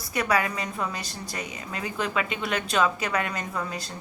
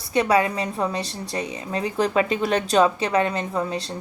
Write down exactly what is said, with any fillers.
उसके बारे में इंफॉर्मेशन चाहिए, मे बी कोई पर्टिकुलर जॉब के बारे में इंफॉर्मेशन